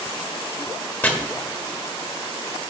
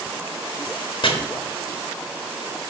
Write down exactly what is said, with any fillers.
(no speech)